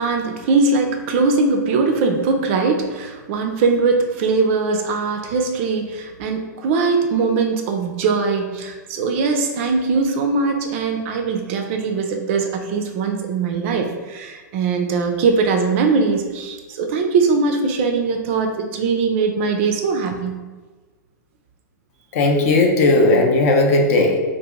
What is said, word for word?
And it feels like closing a beautiful book, right? One filled with flavors, art, history, and quiet moments of joy. So, yes, thank you so much, and I will definitely visit this at least once in my life and uh, keep it as a memories. So, thank you so much for sharing your thoughts. It really made my day so happy. Thank you too, and you have a good day.